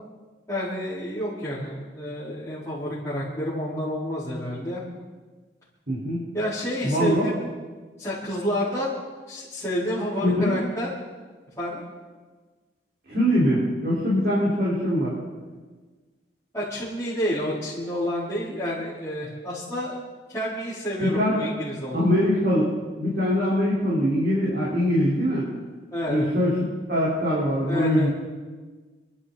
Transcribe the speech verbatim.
Yani yok yani. Ee, en favori karakterim ondan olmaz herhalde. Hı hı. Ya şey Var sevdiğim, mı? mesela kızlardan sevdiğim Hı favori hı. karakter efendim. Chun-Li yoksa bir tane sarışın var. Ha, Chun-Li değil, o Çinli olan değil. Yani e, aslında Camille'i Bir seviyorum, o tane İngiliz olan. Amerikalı, bir tane de Amerikalı, İngiliz, ha, İngiliz değil mi? Evet, Böyle sözlü karakter var. evet, evet. Böyle